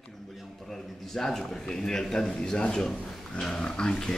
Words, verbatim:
Non vogliamo parlare di disagio perché in realtà di disagio eh, anche